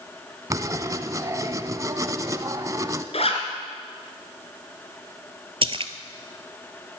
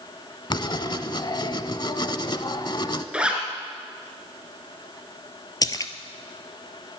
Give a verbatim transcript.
(no speech)